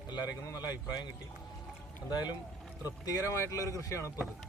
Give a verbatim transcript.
എല്ലാവർക്കും നല്ല അഭിപ്രായം കിട്ടി. എന്തായാലും തൃപ്തികരമായിട്ടുള്ളൊരു കൃഷിയാണ് ഇപ്പോൾ ഇത്.